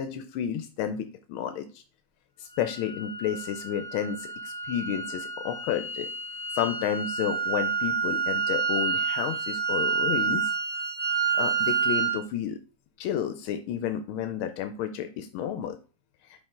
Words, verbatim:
energy fields than we acknowledge, especially in places where tense experiences occurred. Sometimes, uh, when people enter old houses or ruins, uh, they claim to feel chills uh, even when the temperature is normal.